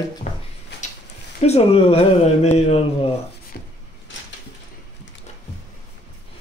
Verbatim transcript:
There's a little head I made out of a